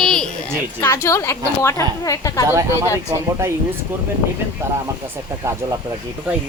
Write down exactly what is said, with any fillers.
কাজল একদম ওয়াটারপ্রুফ একটা কাজল পেয়ে যাচ্ছেন। যারা আমার এই কম্বোটা ইউজ করবেন নেবেন তারা আমার কাছে একটা কাজল আপনারা কি